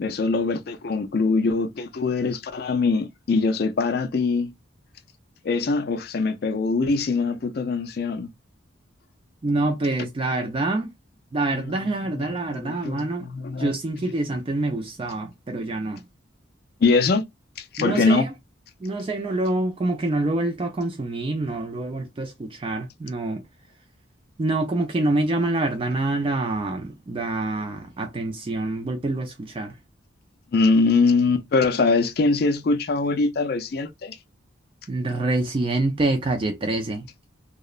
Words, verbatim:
De solo verte concluyo que tú eres para mí y yo soy para ti. Esa, uf, se me pegó durísimo esa puta canción. No, pues la verdad, la verdad, la verdad, la verdad, mano, Justin Quiles antes me gustaba, pero ya no. ¿Y eso? ¿Por No qué no? sé, no sé, no lo, como que no lo he vuelto a consumir, no lo he vuelto a escuchar, no, no, como que no me llama la verdad nada la, la atención volverlo a escuchar. Mm, pero ¿sabes quién sí escucha ahorita reciente? Residente de Calle trece.